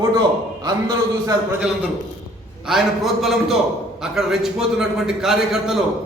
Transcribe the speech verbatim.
Photo అందరూ చూశారు, ప్రజలందరూ. ఆయన ప్రోద్బలంతో అక్కడ రెచ్చిపోతున్నటువంటి కార్యకర్తలు